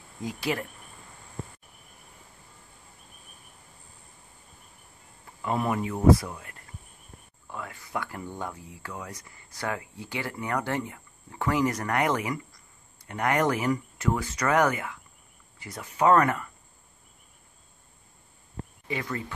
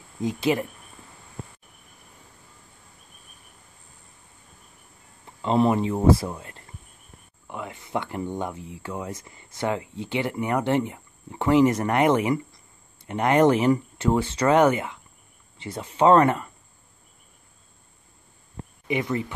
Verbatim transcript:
You get it. I'm on your side. I fucking love you guys. So, you get it now, don't you? The Queen is an alien. An alien to Australia. She's a foreigner. Every